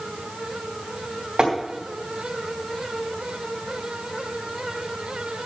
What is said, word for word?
(no speech)